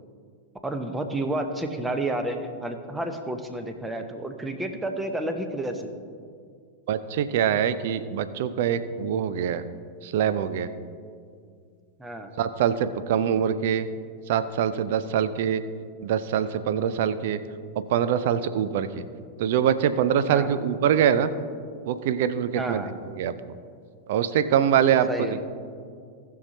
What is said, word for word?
और बहुत युवा अच्छे खिलाड़ी आ रहे हैं हर हर स्पोर्ट्स में देखा जाए तो। और क्रिकेट का तो एक अलग ही क्रेज है। बच्चे क्या है कि बच्चों का एक वो हो गया है, स्लैब हो गया है। हाँ। सात साल से कम उम्र के, सात साल से दस साल के, दस साल से पंद्रह साल के, और पंद्रह साल से ऊपर के। तो जो बच्चे पंद्रह साल के हाँ। ऊपर गए ना, वो क्रिकेट विकेट में हाँ। देखेंगे आपको, और उससे कम वाले आपको सही है।